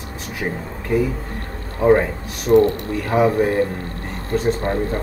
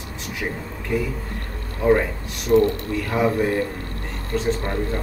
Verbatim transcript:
string. Okay, all right, so we have um, the process parameter